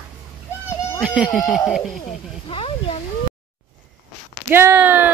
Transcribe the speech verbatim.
Go!